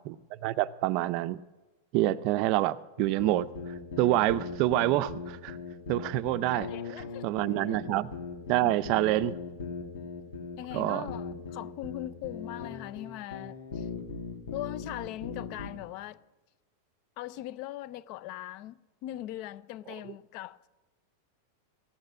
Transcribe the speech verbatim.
มันน่าจะประมาณนั้นที่จะให้เราแบบอยู่ในโหมด survive survival survival ได้ประมาณนั้นนะครับได้ challenge ยังไงก็ขอบคุณคุณครูมากเลยค่ะที่มาร่วม challenge กับการแบบว่าเอาชีวิตรอดในเกาะล้างหนึ่งเดือนเต็มๆกับ